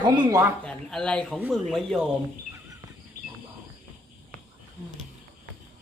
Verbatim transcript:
ของมึงวะกันอะไรของมึงวะโยม